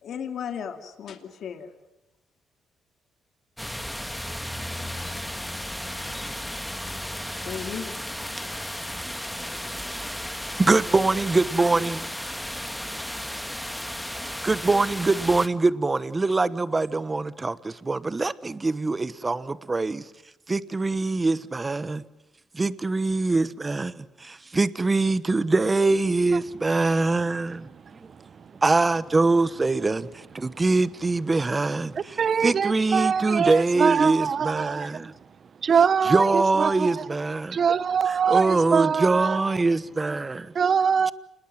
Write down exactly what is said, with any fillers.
Anyone else want to share? Good morning, good morning. Good morning, good morning, good morning. Look like nobody don't want to talk this morning, but let me give you a song of praise. Victory is mine. Victory is mine. Victory today is mine. I told Satan to get thee behind. Victory today is mine. Joy is mine. Oh, joy is mine.